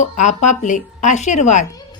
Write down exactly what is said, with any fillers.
आपापले आशीर्वाद